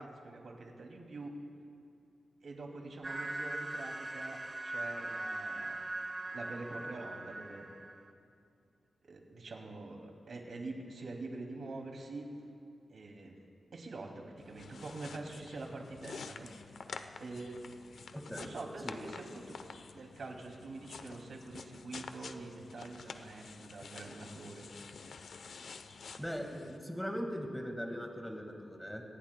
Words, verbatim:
spiega qualche dettaglio in più e dopo diciamo mezz'ora di pratica c'è la, la vera e propria lotta dove eh, diciamo è, è lib- si è liberi di muoversi e, e si lotta praticamente, un po' come penso ci sia la partitella. E, okay, non so, penso sì. che sia appunto nel calcio, se tu mi dici che non sei così seguito nei dettagli sono messi dall'allenatore. Beh, sicuramente dipende da allenatore a allenatore, eh.